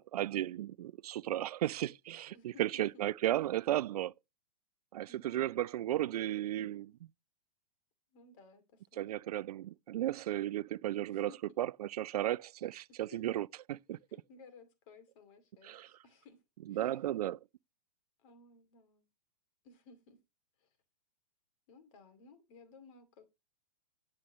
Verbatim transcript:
один с утра и кричать на океан- это одно. А если ты живешь в большом городе и Ну да, это у тя сложно. нету рядом леса или ты пойдешь в городской парк, начнешь орать, тя тя заберут. Городской сумасшедший. Да-да-да. Ой, да. Ну да, ну, я думаю, как